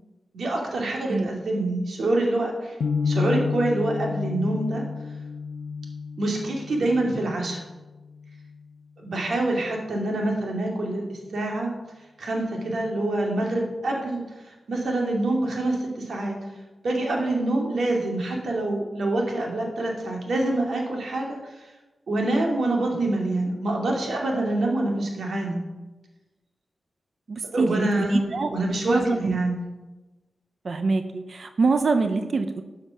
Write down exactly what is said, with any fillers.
دي أكتر حاجة إمم. بتأزّمني، شعور اللي هو شعور الجوع اللي هو قبل النوم ده، مشكلتي دايمًا في العشا. باحاول حتى إن أنا مثلًا آكل الساعة خمسة كده اللي هو المغرب قبل مثلًا النوم بخمس، ست ساعات، باجي قبل النوم لازم حتى لو لو واكلة قبلها بثلاث ساعات، لازم آكل حاجة وأنام وأنا بطني مليانة، ما أقدرش أبدًا أنام وأنا مش جعانة. بُصّي اللي وأنا بتقوليه ده وأنا مش معظم واكلة ال يعني. فاهماكِ، معظم اللي أنتِ بتقو